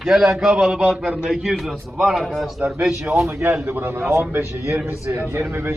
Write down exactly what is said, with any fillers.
Gelen kabalı balıklarında iki yüz lirası var arkadaşlar. beşi onu geldi buranın. on beşi, yirmisi, yirmi beşi.